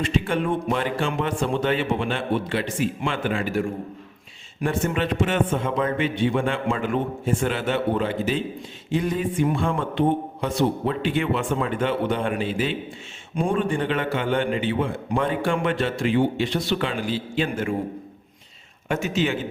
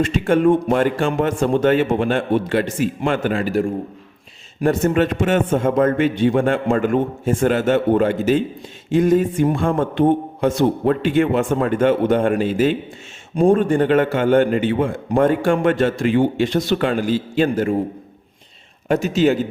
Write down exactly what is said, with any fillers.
ಕುಷ್ಟಕಲ್ಲು ಮಾರಿಕಾಂಬಾ ಸಮುದಾಯ ಭವನ ಉದ್ಘಾಟಿಸಿ ಮಾತನಾಡಿದರು. ನರಸಿಂಹರಾಜಪುರ ಸಹಬಾಳ್ವೆ ಜೀವನ ಮಾಡಲು ಹೆಸರಾದ ಊರಾಗಿದೆ. ಇಲ್ಲಿ ಸಿಂಹ ಮತ್ತು ಹಸು ಒಟ್ಟಿಗೆ ವಾಸ ಮಾಡಿದ ಉದಾಹರಣೆ ಇದೆ. ಮೂರು ದಿನಗಳ ಕಾಲ ನಡೆಯುವ ಮಾರಿಕಾಂಬಾ ಜಾತ್ರೆಯು ಯಶಸ್ಸು ಕಾಣಲಿ ಎಂದರು. ಅತಿಥಿಯಾಗಿದ್ದ